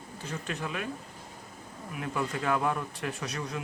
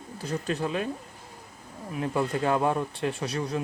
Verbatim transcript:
তেষট্টি সালে নেপাল থেকে আবার হচ্ছে শশীভূষণ